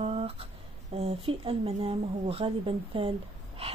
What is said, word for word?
في المنام هو غالبا فال